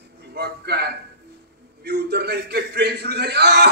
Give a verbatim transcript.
मग काय मी उतरणार इतके ट्रेन सुरू झाली.